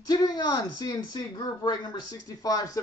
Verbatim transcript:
Continuing on, C N C group break number sixty-five